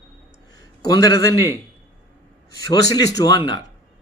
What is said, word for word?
కొందరు అతన్ని సోషలిస్టు అన్నారు.